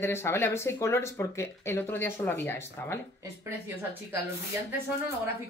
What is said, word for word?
interesa, ¿vale? A ver si hay colores porque el otro día solo había esta, ¿vale? Es preciosa, chicas. Los brillantes son holográficos.